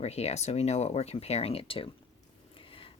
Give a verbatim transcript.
over here, so we know what we're comparing it to.